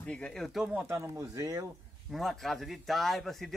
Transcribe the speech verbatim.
Fica, eu estou montando um museu numa casa de taipa, se Deus